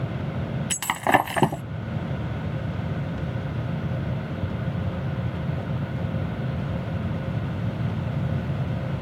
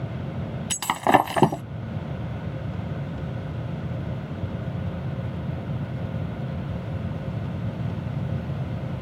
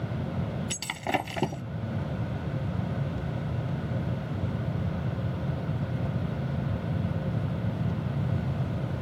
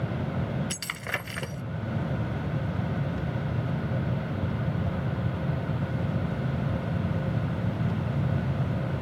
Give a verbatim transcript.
(no speech)